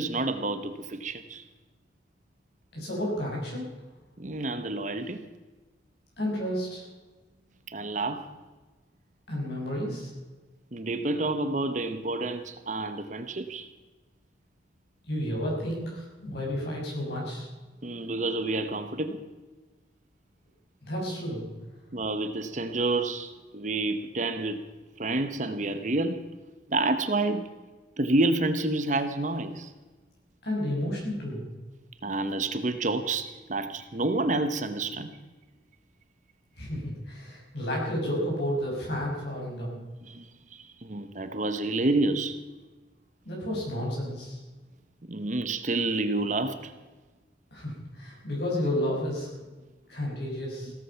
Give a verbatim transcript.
It's not about the perfections. It's about connection Mm, and the loyalty and trust and love. and memories. Deeper talk about the importance and the friendships. You ever think why we fight so much? Mm, because we are comfortable That's true. uh, with the strangers, we pretend with friends and we are real. That's why the real friendship is- has noise And emotion too. and the stupid jokes that no one else understands. Like your joke about the fan falling down. Mm, that was hilarious. That was nonsense. Mm, still, you laughed. Because your laugh is contagious.